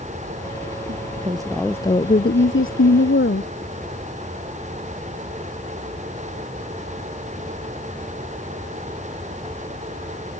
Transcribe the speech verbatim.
Because I was told they're the easiest thing in the world.